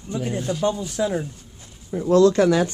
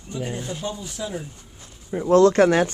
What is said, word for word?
Look yeah. at it, the bubble centered. Well, look on that